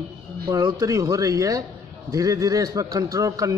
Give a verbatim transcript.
बढ़ोतरी हो रही है, धीरे धीरे इस पर कंट्रोल करने